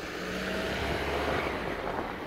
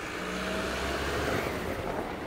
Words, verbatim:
(no speech)